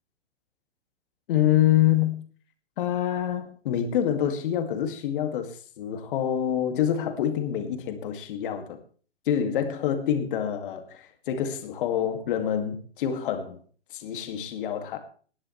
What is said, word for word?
嗯，他每个人都需要，可是需要的时候，就是他不一定每一天都需要的，就是你在特定的这个时候，人们就很急需需要它。